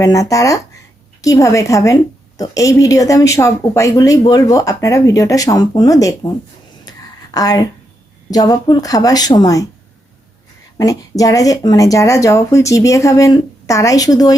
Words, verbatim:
না তারা কিভাবে খাবেন। তো এই ভিডিওতে আমি সব উপায়গুলোই বলবো, আপনারা ভিডিওটা সম্পূর্ণ দেখুন। আর জবা ফুল খাবার সময় মানে যারা যে মানে যারা জবা ফুল চিবিয়ে খাবেন তারাই শুধু ওই